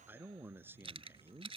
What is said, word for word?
I don't want to see him hanged.